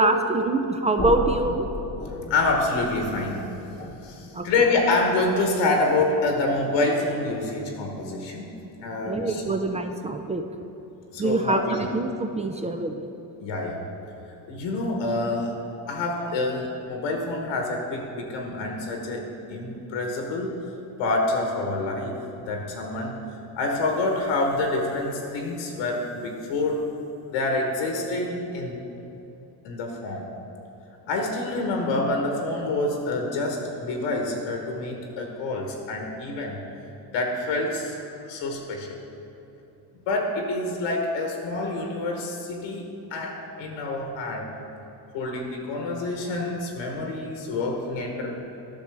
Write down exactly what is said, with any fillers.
Ask him, how about you? I'm absolutely fine. Today we are going to start about uh, the mobile phone usage composition. I think it was a nice topic. Do you So have how is it? something? So please share with me. Yeah, yeah. You know, uh, I have uh, mobile phone has a quick become and such an impressible part of our life that someone I forgot how the different things were before they are existing in in the form. I still remember when the phone was uh, just device uh, to make uh, calls and even that felt so special. But it is like a small university a- in our hand, holding the conversations, memories, working enter